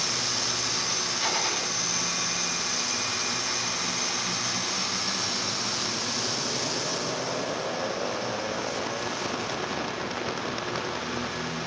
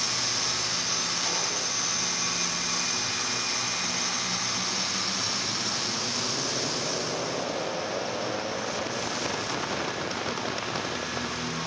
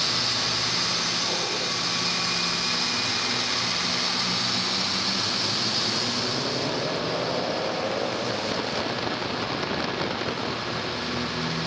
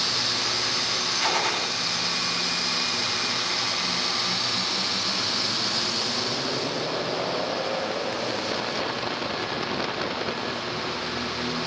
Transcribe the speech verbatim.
(no speech)